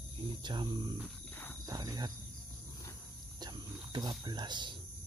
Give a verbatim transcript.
Ini jam, tak lihat jam dua belas.